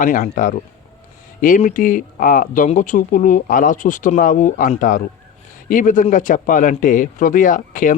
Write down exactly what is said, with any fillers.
అని అంటారు. ఏమిటి ఆ దొంగ చూపులు, అలా చూస్తున్నావు అంటారు. ఈ విధంగా చెప్పాలంటే హృదయ కేంద్ర